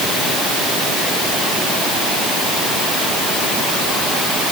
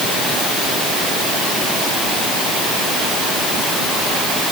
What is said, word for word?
(no speech)